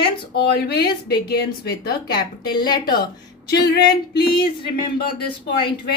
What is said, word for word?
always begins with a capital letter. Children, please remember this point very